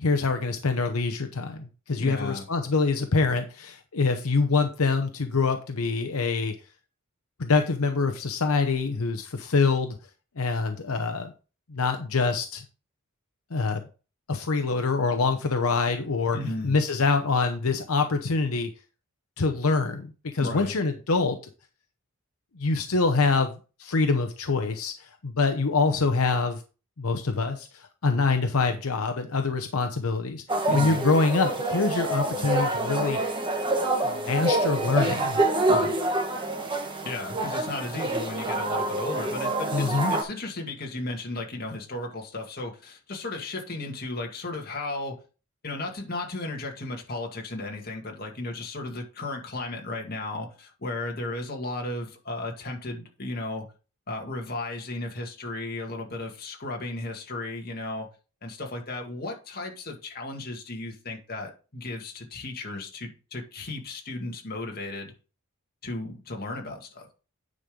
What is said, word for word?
here's how we're gonna spend our leisure time. 'Cause you have a Yeah. responsibility as a parent if you want them to grow up to be a productive member of society who's fulfilled and, uh, not just, uh, a freeloader or along for the ride or Mhm. misses out on this opportunity to learn. Because once Right. you're an adult, you still have freedom of choice, but you also have, most of us, a nine to five job and other responsibilities. When you're growing up, here's your opportunity to really master learning. Yeah, because it's not as easy when you get a little bit older, but it but it's Mhm. it's interesting because you mentioned, like, you know, historical stuff, so just sort of shifting into, like, sort of how you know, not to not to interject too much politics into anything, but, like, you know, just sort of the current climate right now where there is a lot of, uh, attempted, you know, uh, revising of history, a little bit of scrubbing history, you know, and stuff like that. What types of challenges do you think that gives to teachers to to keep students motivated to to learn about stuff?